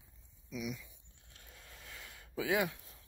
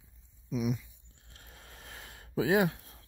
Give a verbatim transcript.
Mm. But yeah,